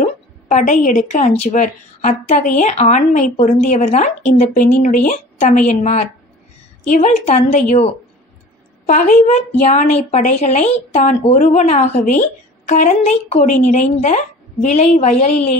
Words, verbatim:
படையெடுக்க அஞ்சுவர். அத்தகைய ஆண்மை பொருந்தியவர்தான் இந்த பெண்ணினுடைய தமையன்மார். இவள் தந்தையோ பகைவர் யானை படைகளை தான் ஒருவனாகவே கரந்தை கொடி நிறைந்த விளை வயலிலே